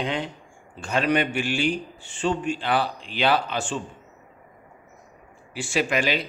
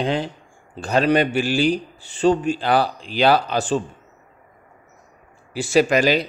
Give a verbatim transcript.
हैं घर में बिल्ली शुभ या अशुभ। इससे पहले